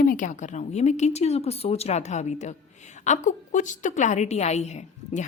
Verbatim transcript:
मैं क्या कर रहा हूँ, ये मैं किन चीज़ों को सोच रहा था अभी तक। आपको कुछ तो क्लैरिटी आई है यहाँ